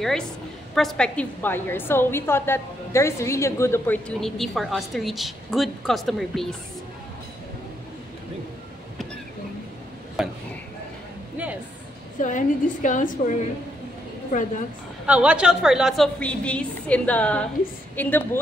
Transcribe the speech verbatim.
buyers, prospective buyers. So we thought that there's really a good opportunity for us to reach good customer base. Yes. So any discounts for products? Uh, watch out for lots of freebies in the in the booth.